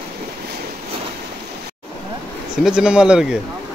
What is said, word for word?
சின்ன சின்ன மாலை இருக்கு.